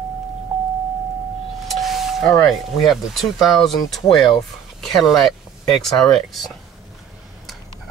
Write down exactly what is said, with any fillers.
All right, we have the two thousand twelve Cadillac X R X.